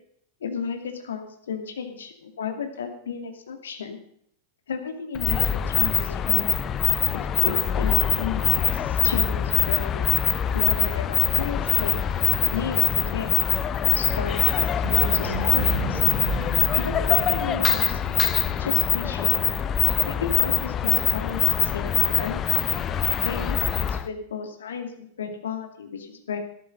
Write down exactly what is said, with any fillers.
If life is constant change, why would that be an exception? Everything in life changes from excitement change from weather, anything, music, yeah, stars, mountains, just be sure. Everyone is just always the same, right? Nature comes with both science and spirituality, which is where